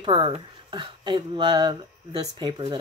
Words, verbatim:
paper. I love this paper that